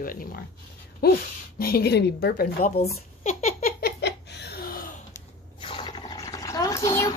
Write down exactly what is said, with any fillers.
do it anymore. Oof, now you're gonna be burping bubbles. Oh, can you